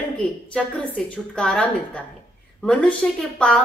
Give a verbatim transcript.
के चक्र से छुटकारा मिलता है। मनुष्य के पाप